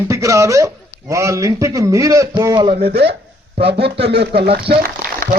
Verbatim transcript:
ఇంటికి రాదు, వాళ్ళ ఇంటికి మీరే పోవాలనేదే ప్రభుత్వం యొక్క లక్ష్యం.